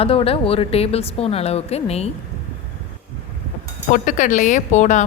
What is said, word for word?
அதோட ஒரு table spoon அளவுக்கு நெய். பொட்டுக்கடலையே போடாமல்